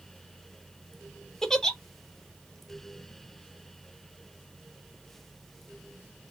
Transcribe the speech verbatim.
(no speech)